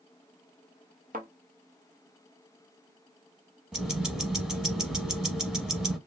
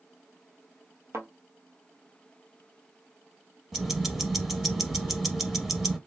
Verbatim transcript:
(no speech)